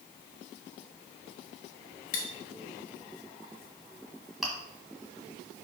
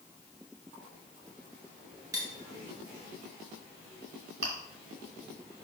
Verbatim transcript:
(no speech)